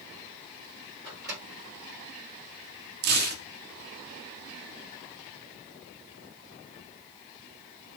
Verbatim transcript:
(no speech)